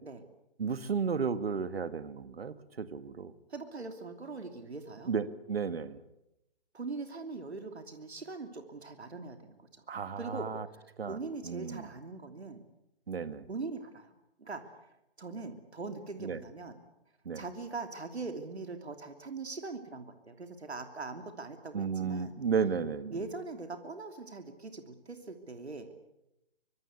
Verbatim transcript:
네. 무슨 노력을 해야 되는 건가요? 구체적으로? 회복 탄력성을 끌어올리기 위해서요? 네. 네네. 본인의 삶의 여유를 가지는 시간을 쪼끔 잘 마련해야 되는 거죠. 그리고 아 시간. 본인이 제일 잘 음. 아는 거는 네네. 본인이 알아요. 그러니까 저는 더 느낀 게 네. 뭐냐면 네. 자기가 자기의 의미를 더 잘 찾는 시간이 필요한 것 같아요. 그래서 제가 아까 아무것도 안 했다고 음 했지만 네네네. 예전에 내가 번아웃을 잘 느끼지 못했을 때에